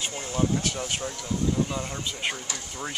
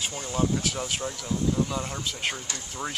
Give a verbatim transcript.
Swung a lot of pitches out of the strike zone. I'm not one hundred percent sure he threw three